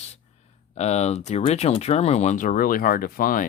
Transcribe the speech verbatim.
Uh, the original German ones are really hard to find.